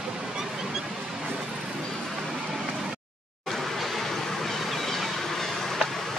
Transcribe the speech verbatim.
(no speech)